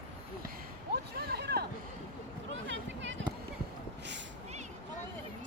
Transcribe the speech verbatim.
어, 주연아 해라. 들어오는 사람 체크해줘.